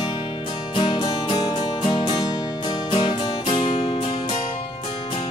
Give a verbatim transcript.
(no speech)